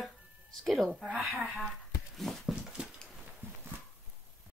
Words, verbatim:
Skittle.